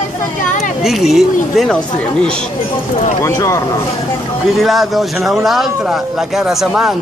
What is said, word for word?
Di chi? Dei nostri amici. Buongiorno. Qui di lato ce n'è un'altra, la cara Samantha.